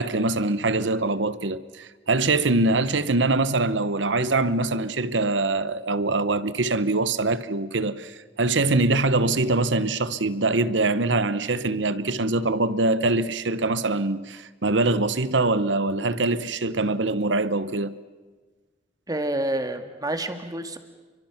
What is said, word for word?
اكل مثلا، حاجه زي طلبات كده. هل شايف ان هل شايف ان انا مثلا لو لو عايز اعمل مثلا شركه او او ابلكيشن بيوصل اكل وكده، هل شايف ان دي حاجه بسيطه مثلا الشخص يبدا يبدا يعملها؟ يعني شايف ان ابلكيشن زي طلبات ده كلف الشركه مثلا مبالغ بسيطه، ولا ولا هل كلف الشركه مبالغ مرعبه وكده؟ آه معلش، ممكن تقول السؤال؟